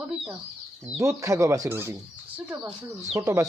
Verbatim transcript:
দুধ খাগো বাছুর হবি ছোট বাছুর ছোট বাছুর